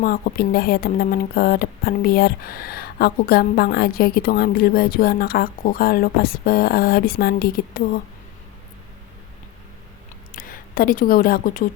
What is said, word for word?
Mau aku pindah ya teman-teman ke depan biar aku gampang aja gitu ngambil baju anak aku kalau pas uh, habis mandi gitu. Tadi juga udah aku cuci